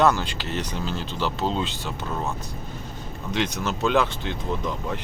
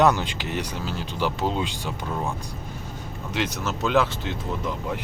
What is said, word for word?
Яночки, якщо мені туди вийде прорватися. Дивіться, на полях стоїть вода, бачите?